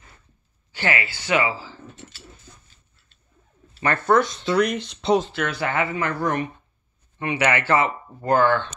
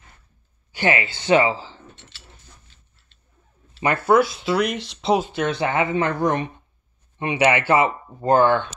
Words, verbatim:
Okay, so my first three posters I have in my room um, that I got were